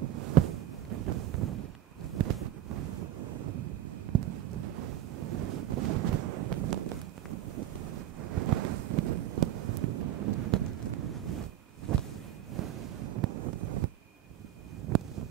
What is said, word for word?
(no speech)